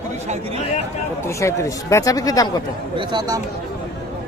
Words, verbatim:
বত্রিশ সাঁত্রিশ। বেচা বিক্রির দাম কত? বেচা দাম